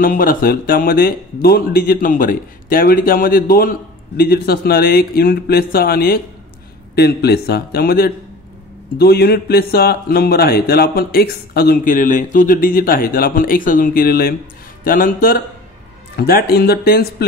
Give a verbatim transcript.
Number असेल त्यामध्ये दोन डिजिट नंबर आहे, त्यावेळी त्यामध्ये दोन डिजिट्स असणार आहे, एक युनिट प्लेसचा आणि एक टेन प्लेसचा। त्यामध्ये जो युनिट प्लेसचा नंबर आहे त्याला आपण एक्स अजून केलेला आहे, तो जो डिजिट आहे त्याला आपण एक्स अजून केलेला आहे। त्यानंतर that in the tense place